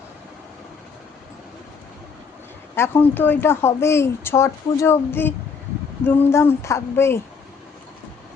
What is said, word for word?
এখন তো এটা হবেই, ছট পুজো অবধি ধুমধাম থাকবেই।